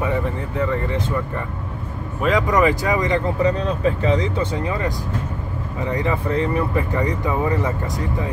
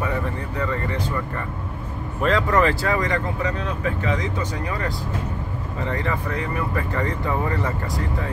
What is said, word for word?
para venir de regreso acá. Voy a aprovechar, voy a ir a comprarme unos pescaditos, señores, para ir a freírme un pescadito ahora en la casita.